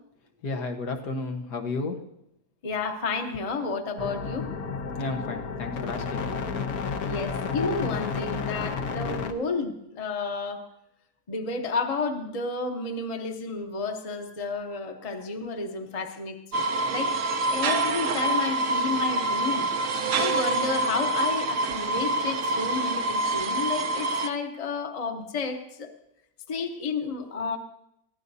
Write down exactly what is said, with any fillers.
Yeah, hi, good afternoon. How are you? Yeah, fine here. What about you? Yeah, I'm fine. Thanks for asking. Yes, you know one thing that the whole uh, debate about the minimalism versus the uh, consumerism fascinates me. Like every time I clean my room, I wonder how I accumulated so many things. You know, like it's like uh, objects sneak in. Uh,